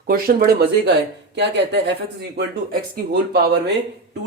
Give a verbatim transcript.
question बड़े मजे का है, क्या कहता है F x is equal to x की होल पावर में टू